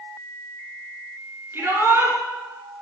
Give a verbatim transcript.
Get on!